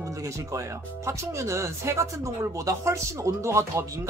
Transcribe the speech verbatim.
분도 계실 거예요. 파충류는 새 같은 동물보다 훨씬 온도가 더 민감